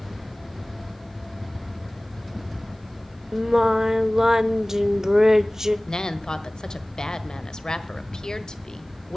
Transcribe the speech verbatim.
My London Bridge. Nan thought that such a bad man as Raffer appeared to be